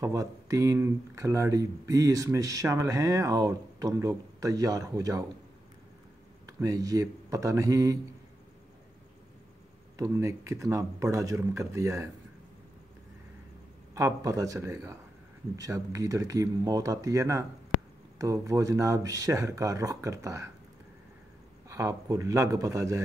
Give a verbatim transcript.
ख़वातीन खिलाड़ी भी इसमें शामिल हैं और तुम लोग तैयार हो जाओ। तुम्हें ये पता नहीं तुमने कितना बड़ा जुर्म कर दिया है। अब पता चलेगा। जब गीदड़ की मौत आती है ना तो वो जनाब शहर का रुख करता है। आपको लग पता जाए